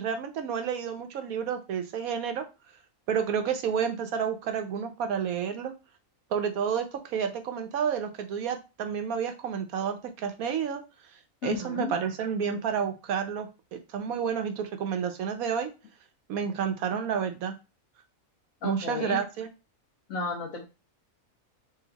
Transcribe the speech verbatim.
Realmente no he leído muchos libros de ese género, pero creo que sí voy a empezar a buscar algunos para leerlos, sobre todo de estos que ya te he comentado, de los que tú ya también me habías comentado antes que has leído. Esos me Ujú. parecen bien para buscarlos, están muy buenos y tus recomendaciones de hoy me encantaron, la verdad. Ok. Muchas gracias. No, no te